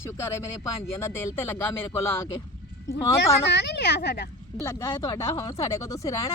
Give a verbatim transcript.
ਸ਼ੁਕਰ ਹੈ ਮੇਰੇ ਭਾਂਜੀਆਂ ਦਾ ਦਿਲ ਤੇ ਲੱਗਾ ਮੇਰੇ ਕੋਲ ਆ ਕੇ। ਹਾਂ ਤਾਂ ਨਾਂ ਨਹੀਂ ਲਿਆ ਸਾਡਾ ਲੱਗਾ ਹੈ ਤੁਹਾਡਾ, ਹੁਣ ਸਾਡੇ ਕੋਲ ਤੁਸੀਂ ਰਹਿਣਾ।